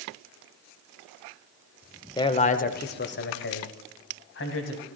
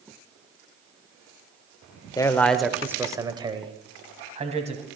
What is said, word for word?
Their lives are peaceful cemetery. Hundreds of